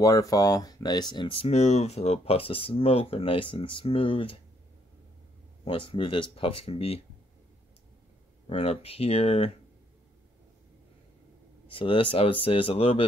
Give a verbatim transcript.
Waterfall, nice and smooth. Little puffs of smoke are nice and smooth. Well, as smooth as puffs can be. Right up here. So this, I would say, is a little bit